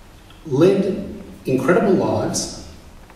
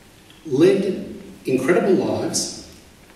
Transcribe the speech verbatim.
led incredible lives,